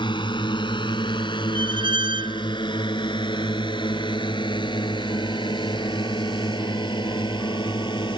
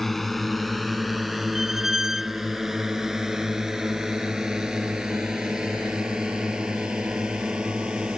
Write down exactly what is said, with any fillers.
(no speech)